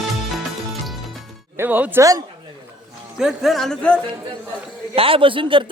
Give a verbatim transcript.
हे भाऊ चल चल चल आलो चल काय बसून करतो.